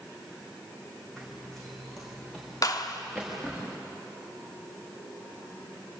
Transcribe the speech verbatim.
(no speech)